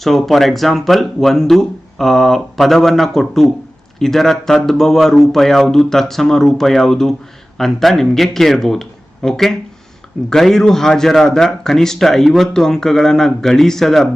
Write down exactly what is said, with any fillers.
So for example ಒಂದು ಪದವನ್ನು ಕೊಟ್ಟು ಇದರ ತದ್ಭವ ರೂಪ ಯಾವುದು, ತತ್ಸಮ ರೂಪ ಯಾವುದು ಅಂತ ನಿಮಗೆ ಕೇಳ್ಬೋದು. ಓಕೆ, ಗೈರು ಹಾಜರಾದ ಕನಿಷ್ಠ ಐವತ್ತು ಅಂಕಗಳನ್ನು ಗಳಿಸದ